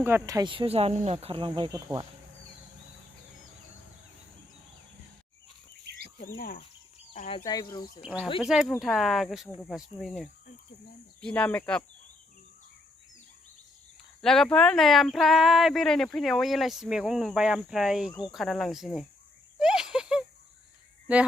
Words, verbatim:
गंगार थाइसु जानो होनना खारलांबाय गथ'आ। आहाबो जायब्रुंथा गोसोम गोफासो नुयोनो बिना मेकआप। लोगोफोर नै ओमफ्राय बेरायनो फैनायाव एलाइसि मैगं नुबाय ओमफ्राय बेखौ खाना लांसै नै।